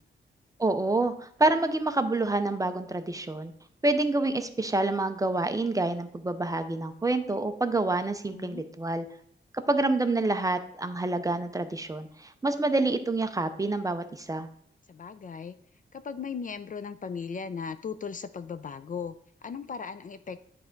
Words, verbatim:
Oo, para maging makabuluhan ng bagong tradisyon, pwedeng gawing espesyal ang mga gawain gaya ng pagbabahagi ng kwento o paggawa ng simpleng ritual. Kapag ramdam ng lahat ang halaga ng tradisyon, mas madali itong yakapin ng bawat isa. Sa bagay, kapag may miyembro ng pamilya na tutol sa pagbabago, anong paraan ang epek